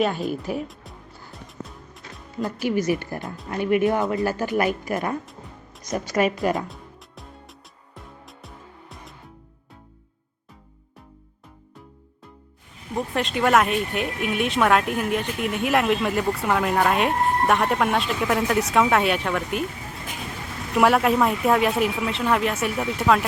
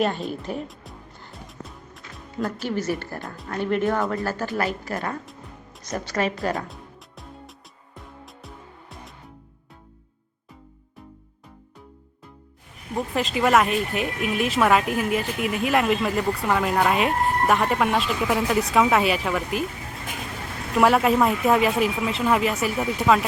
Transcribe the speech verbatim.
आहे इथे, नक्की विजिट करा आणि व्हिडिओ आवडला तर लाईक करा, सबस्क्राईब करा. बुक फेस्टिवल आहे इथे. इंग्लिश, मराठी, हिंदी असे तीनही लँग्वेजमधले बुक्स तुम्हाला मिळणार आहे. दहा ते पन्नास टक्केपर्यंत डिस्काउंट आहे याच्यावरती. तुम्हाला काही माहिती हवी असेल, इन्फॉर्मेशन हवी असेल तर इथे कॉन्टॅक्ट